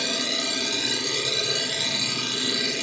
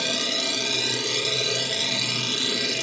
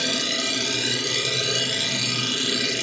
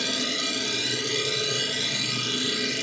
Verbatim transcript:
(no speech)